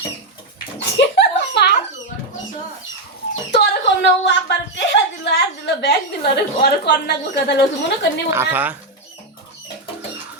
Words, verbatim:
তোরকম না ও আবার টেহা দিল আর দিল ব্যাগ দিল ওর কন্যা কথা মনে করি